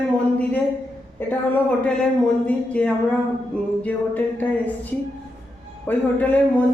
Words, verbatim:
মন্দিরে এটা হলো হোটেলের মন্দির, যে আমরা যে হোটেলটা এসেছি ওই হোটেলের মন্দির।